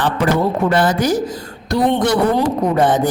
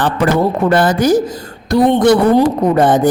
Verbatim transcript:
சாப்பிடவும் கூடாது, தூங்கவும் கூடாது.